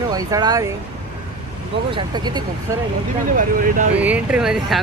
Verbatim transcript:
वैसाड आहे बघू शकता किती खूप सारे एंट्री मध्ये